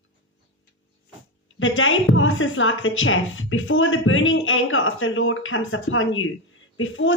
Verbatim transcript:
The day passes like the chaff before the burning anger of the Lord comes upon you, before